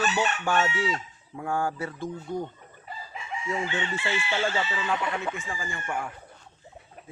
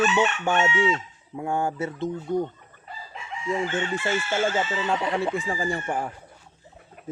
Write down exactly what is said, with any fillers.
Bulbok body, mga berdugo. Yung derby size talaga pero napakanipis ng kanyang paa.